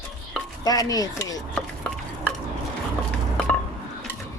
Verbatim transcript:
แต่อันนี้สิ